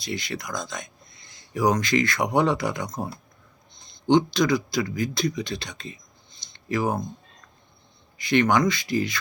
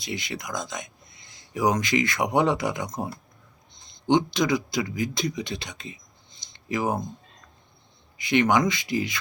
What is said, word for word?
এসে ধরা দেয় এবং সেই সফলতা তখন উত্তরোত্তর বৃদ্ধি পেতে থাকে এবং সেই মানুষটির